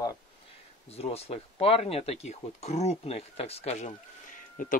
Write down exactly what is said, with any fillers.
взрослых парня, таких вот крупных, так скажем. Это